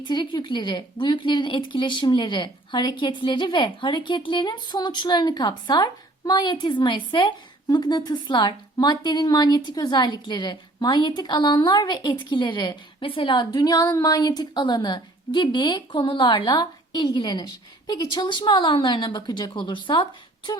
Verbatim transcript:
elektrik yükleri, bu yüklerin etkileşimleri, hareketleri ve hareketlerinin sonuçlarını kapsar. Manyetizma ise mıknatıslar, maddenin manyetik özellikleri, manyetik alanlar ve etkileri, mesela dünyanın manyetik alanı gibi konularla ilgilenir. Peki çalışma alanlarına bakacak olursak, tüm